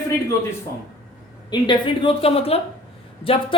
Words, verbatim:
indefinite growth is formed. Indefinite growth का मतलब जब तक